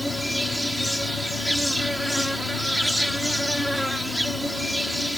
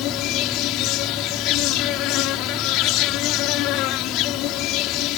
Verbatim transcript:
(no speech)